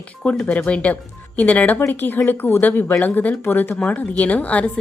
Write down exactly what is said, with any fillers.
கொண்டு வர வேண்டும். இந்த நடவடிக்கைகளுக்கு உதவி வழங்குதல் பொருத்தமானது என அரசு